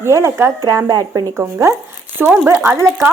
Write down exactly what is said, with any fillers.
ஏலக்காய், கிராம்பு ஆட் பண்ணிக்கோங்க. சோம்பு அதில் கா